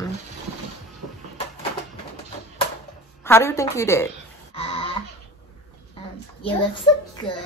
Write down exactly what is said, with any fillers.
How do you think you did? Uh, um, you look so good.